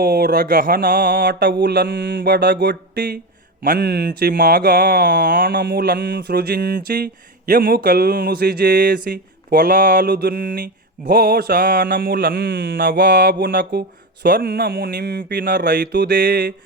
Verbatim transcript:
రగహనాటవులన్ వడగొట్టి మంచి మాగాణములన్ సృజించి ఎముకల్ నుసిజేసి పొలాలు దున్ని భోషాణములన్ నవాబునకు స్వర్ణము నింపిన రైతుదే